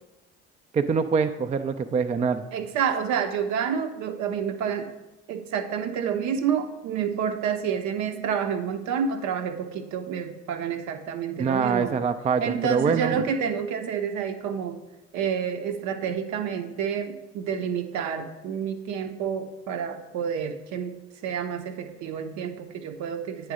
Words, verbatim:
que tú no puedes coger lo que puedes ganar. Exacto, o sea, yo gano, lo- a mí me pagan exactamente lo mismo, no importa si ese mes trabajé un montón o trabajé poquito, me pagan exactamente lo Nada, esa es mismo. la falla, pero Entonces yo lo bueno, que tengo que hacer es ahí como eh, estratégicamente delimitar mi tiempo para poder que sea más efectivo el tiempo que yo puedo utilizar